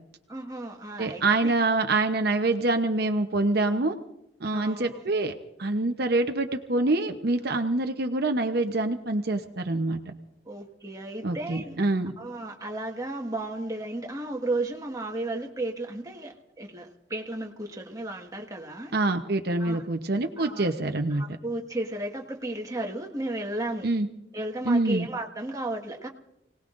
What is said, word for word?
ఓహో! ఆ! అంటే అయితే ఆయన, ఆయన నైవేద్యాన్ని మేము పొందాము ఆహ్, అని ఓహ్! చెప్పి అంత రేటు పెట్టి కొని మిగతా అందరికి గూడా నైవేద్యాన్ని పంచేస్తారనమాట. ఓకే. అయితే ఓకే. ఆ! ఆ! అలాగా బావుండేది. అండ్ ఆ! ఒకరోజు మా మావయ్య వాళ్ళు పీటల అంటే ఇట్లా పీటల మీద కూర్చోవడం ఏదో అంటారు కదా! ఆ! పీటల ఆ! మీద కూర్చొని ఆ! పూజ ఆ! చేశారనమాట. పూజ చేశారు. అయితే అప్పుడు పిలిచారు. మేమెళ్ళాము. హ్మ్. ఎళ్తే హ్మ్. మాకేం అర్థం కావట్లే.